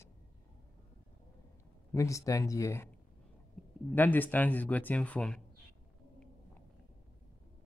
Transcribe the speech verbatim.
I'm going to stand here. That distance is gotten from